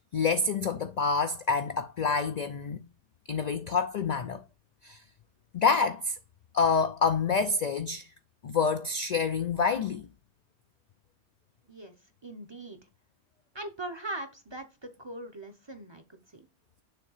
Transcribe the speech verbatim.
lessons of the past and apply them in a very thoughtful manner. That's a, a message worth sharing widely. Yes, indeed. And perhaps that's the core lesson, I could say.